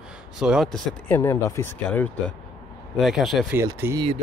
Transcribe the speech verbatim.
Så jag har inte sett en enda fiskare ute. Det kanske är fel tid.